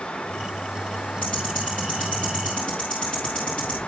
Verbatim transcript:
(no speech)